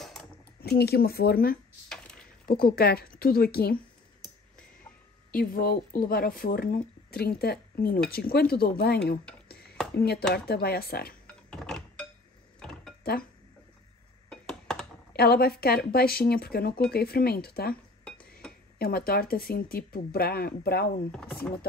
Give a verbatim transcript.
Tenho aqui uma forma, vou colocar tudo aqui e vou levar ao forno trinta minutos. Enquanto dou banho, a minha torta vai assar, tá? Ela vai ficar baixinha porque eu não coloquei fermento, tá? É uma torta assim tipo brown, assim uma torta